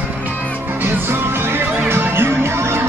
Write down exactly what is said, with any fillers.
It's all right.